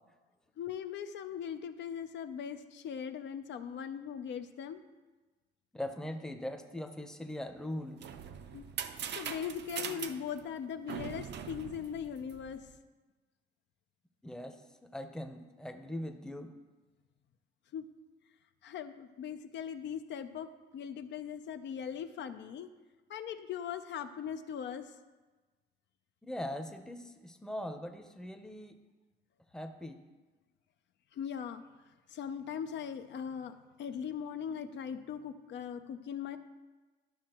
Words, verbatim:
Maybe some guilty pleasures are best shared when someone who gets them. Definitely, that's the officially a rule. So basically, we both are the weirdest things in the universe. Yes, I can agree with you. Basically, these type of guilty pleasures are really funny and it gives us happiness to us. Yes, it is small, but it's really happy. Yeah, sometimes I uh, early morning I try to cook uh, cook in my